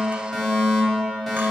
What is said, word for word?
(no speech)